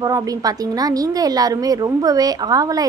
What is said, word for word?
போகிறோம் அப்படின்னு பார்த்தீங்கன்னா, நீங்கள் எல்லாருமே ரொம்பவே ஆவலாக